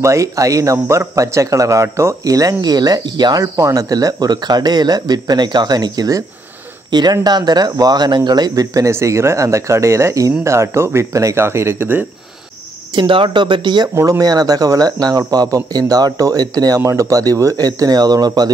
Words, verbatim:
By I number பச்சை colour auto இலங்கையில் யாழ்ப்பாணத்தில் ஒரு கடையில் விற்பனைக்காக நிற்கிது. இரண்டாந்தர வாகனங்களை விற்பனை செய்கிற அந்த கடையில் இந்த ஆட்டோ விற்பனைக்காக இருக்குது. இந்த ஆட்டோ பற்றிய முழுமையான தகவலை நாங்கள் பார்ப்போம். இந்த ஆட்டோ எத்தனை ஆமாண்டு பதிவு, எத்தனை ஆதோனர் பதிவு